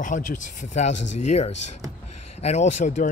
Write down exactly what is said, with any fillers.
for hundreds of thousands of years. And also during